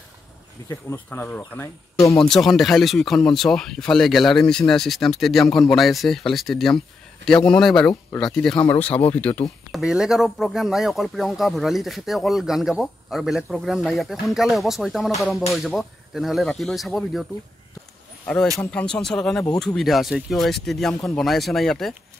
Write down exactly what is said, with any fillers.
বিশেষ অনুষ্ঠান আৰু ৰখা নাই তো মঞ্চখন দেখাই লৈছো ইখন মঞ্চ ইফালে গ্যালাৰি নিচিনা সিস্টেম ষ্টেডিয়ামখন বনাই আছে ইফালে ষ্টেডিয়াম এতিয়া কোনো নাই বাৰু ৰাতি দেখাম আৰু চাব ভিডিওটো বেলেগ আৰু প্ৰগ্ৰাম নাই অকল প্ৰিয়ংকা ভৰালি তেখেতে অকল গান গাব আৰু বেলেগ প্ৰগ্ৰাম নাই ইয়াতে সোনকালে হ'ব ছয়টা মানত আৰম্ভ হৈ যাব তেনেহলে ৰাতি লৈ চাব ভিডিওটো আৰু এখন ফাংচন চাৰ কাৰণে বহুত সুবিধা আছে কিয় ষ্টেডিয়ামখন বনাই আছে না ইয়াতে